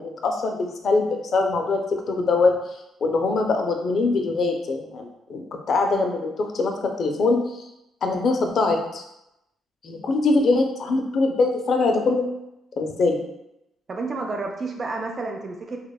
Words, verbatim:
اتأثر بالسلب بسبب موضوع التيك توك دوت وان هم بقوا مدمنين فيديوهات. يعني كنت قاعده لما بنت اختي ماسكه التليفون انا دماغي صدعت، يعني كل دي فيديوهات عندك طول البال تتفرج على ده كله، طب ازاي؟ طب انت ما جربتيش بقى مثلا تمسكي